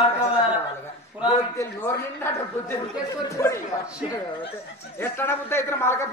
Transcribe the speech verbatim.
నోరు నిండా ఎక్కడ బుద్ధి అయితే మలక